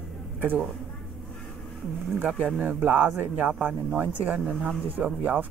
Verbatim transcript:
Also gab ja eine Blase in Japan in den neunzigern, dann haben sich irgendwie auf